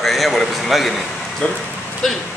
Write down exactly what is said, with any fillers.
Kayaknya boleh pesen lagi nih. Betul.